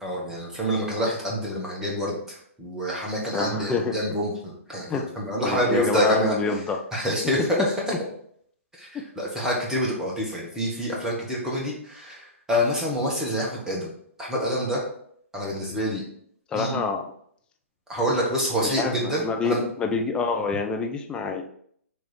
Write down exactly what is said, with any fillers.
آه، يعني الفيلم لمّا كان رايح يتقدّم لمّا كان جايب ورد، وحماية كان قاعد بي جنبه كان كان بيقول له: "حابب يا يفضى يا جماعة مين جماعة." يرضى؟ أيوه. لأ، في حاجات كتير بتبقى لطيفة يعني، في في أفلام كتير كوميدي آآ، مثلًا ممثل زي أحمد آدم، أحمد آدم ده أنا بالنسبة لي في بصراحة هاقول لك بُص هو مش سيء عارف ما جدًا، ما بي أنا ما بييجي آه، يعني ما بيجيش معايا.